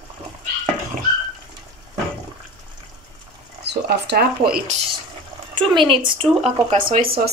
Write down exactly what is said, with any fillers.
So after hapo it two minutes tu ako ka soy sauce